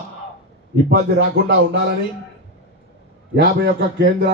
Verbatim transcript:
ఇబ్బంది రాకుండా ఉండాలని యాభై ఒక్క కేంద్ర